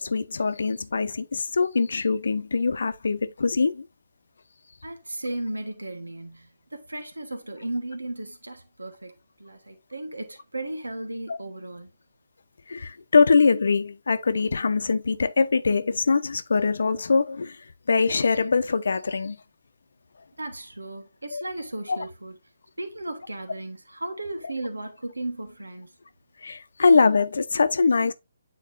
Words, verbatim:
Sweet, salty, and spicy is so intriguing. Do you have favorite cuisine? I'd say Mediterranean. The freshness of the ingredients is just perfect. Plus, I think it's pretty healthy overall. Totally agree. I could eat hummus and pita every day. It's not just good, it's also very shareable for gathering. That's true. It's like a social food. Speaking of gatherings, how do you feel about cooking for friends? I love it. It's such a nice